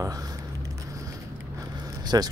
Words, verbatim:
see,